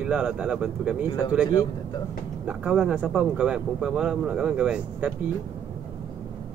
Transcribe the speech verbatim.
Allah Ta'ala bantu kami. Itulah satu lagi, nak kawan dengan siapa pun kawan. Perempuan malam nak kawan kawan. Tapi